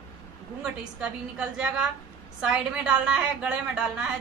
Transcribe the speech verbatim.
घूंघट इसका भी निकल जाएगा। साइड में डालना है, गले में डालना है